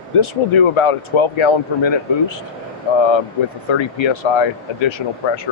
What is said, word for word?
This will do about a twelve gallon per minute boost uh, with a thirty P S I additional pressure.